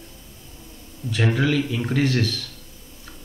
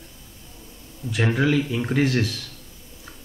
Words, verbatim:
generally increases